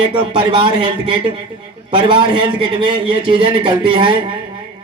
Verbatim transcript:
एक परिवार health kit, परिवार हेल्थ किट में ये चीजें निकलती हैं।